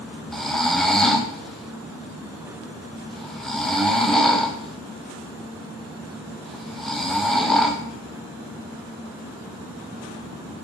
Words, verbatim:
(no speech)